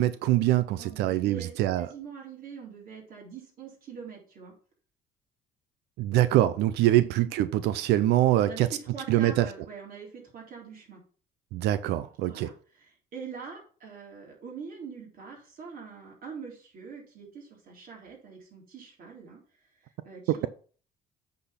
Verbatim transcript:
Mettre combien quand c'est On arrivé? Vous était étiez à quasiment arrivés, on devait être à dix-onze kilomètres, tu vois? D'accord, donc il y avait plus que potentiellement, heu, On avait fait quatre-cinq trois kilomètres quarts, à heu, faire? ouais, on avait fait trois quarts du chemin. D'accord, OK. Voilà et là, heu, au milieu de nulle part, sort un un monsieur qui était sur sa charrette avec son petit cheval là, heu, qui Ouais.